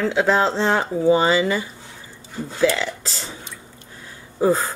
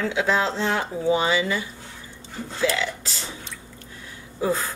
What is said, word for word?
about that one bit. Oof.